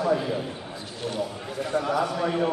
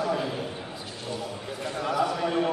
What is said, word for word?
Questa